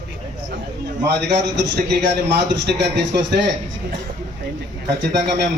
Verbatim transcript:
మా అధికారుల దృష్టికి కానీ మా దృష్టికి కానీ తీసుకొస్తే ఖచ్చితంగా మేము